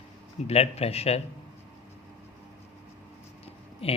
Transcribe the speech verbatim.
blood pressure